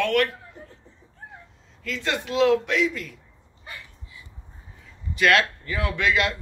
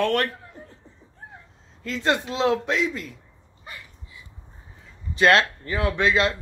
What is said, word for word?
Oh, look. He's just a little baby. Jack, you know how big I...